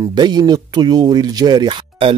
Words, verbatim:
بين الطيور الجارحة